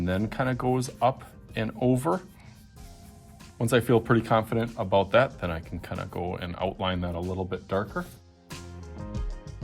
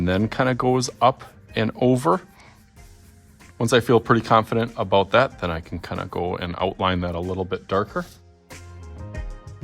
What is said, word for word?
and then kind of goes up and over. Once I feel pretty confident about that, then I can kind of go and outline that a little bit darker.